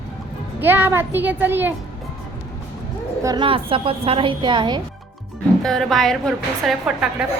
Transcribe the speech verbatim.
घे हा भाती घे, चल ये. तर ना असा पण सारा इथे आहे. तर बाहेर भरपूर साऱ्या फटाकड्या